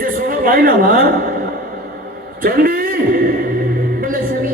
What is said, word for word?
শোনো ভাই না মা চন্ডী